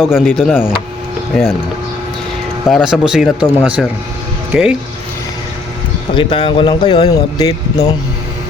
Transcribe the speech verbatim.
Andito na, oh. Ayan. Para sa busina to mga sir. Okay? Pakitaan ko lang kayo yung update, no.